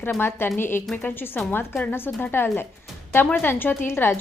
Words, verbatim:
कार्यक्रमात त्यांनी एकमेकांशी संवाद करणं सुद्धा टाळलंय. त्यामुळे त्यांच्यातील